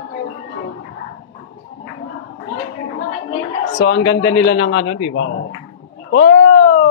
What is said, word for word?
So, ang ganda nila ng ano, di ba? Oh!